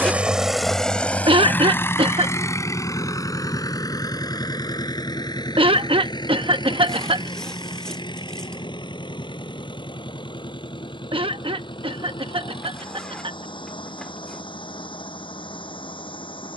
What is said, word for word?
(no speech)